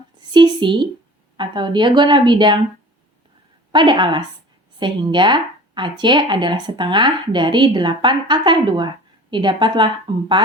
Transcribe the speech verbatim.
sisi atau diagonal bidang pada alas, sehingga A C adalah setengah dari delapan akar dua. Didapatlah empat